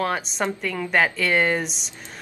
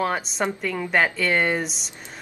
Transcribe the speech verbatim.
want something that is